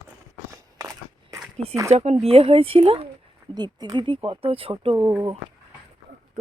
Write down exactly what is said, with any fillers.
পিসির যখন বিয়ে হয়েছিল দীপ্তি দিদি কত ছোট।